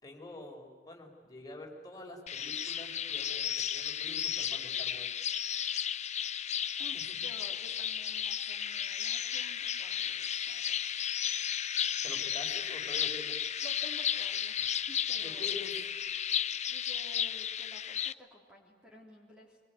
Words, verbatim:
Tengo, bueno, llegué a ver todas las películas, fui a ver de pequeño, soy un super fan de Star Wars. Mm, Yo, yo también no sé, me había tiempo por Star ¿Te lo quitaste o todavía lo tienes? Lo tengo todavía, ¿De pero qué es? dice que la fuerza te acompañe, pero en inglés.